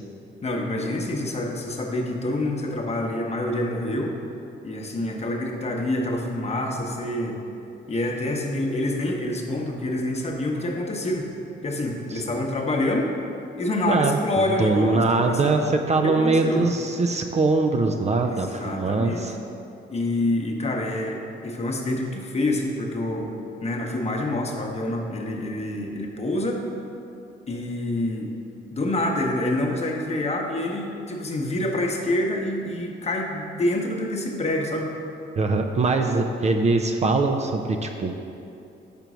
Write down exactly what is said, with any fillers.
Não, imagine assim, você sa você saber que todo mundo que você trabalha ali, a maioria morreu, e assim, aquela gritaria, aquela fumaça, você e é até assim, eles nem eles contam que eles nem sabiam o que tinha acontecido. Porque assim, eles estavam trabalhando e do nada É, explode um do negócio, fala assim: nada "Nossa, você o tá que que no meio aconteceu?" dos escombros lá, da Exatamente. fumaça. E e cara, é e foi um acidente muito feio, assim, porque o né, na filmagem mostra o avião na ele ele ele pousa e do nada ele ele não consegue frear e ele, tipo assim, vira pra esquerda e e cai dentro de desse prédio, sabe. Aham. Mas eles falam sobre, tipo,